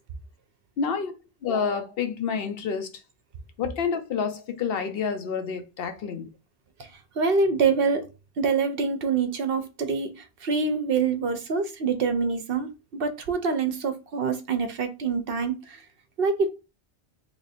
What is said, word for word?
Now you uh, piqued my interest. What kind of philosophical ideas were they tackling? Well, it devel- delved into nature of the free will versus determinism, but through the lens of cause and effect in time. Like it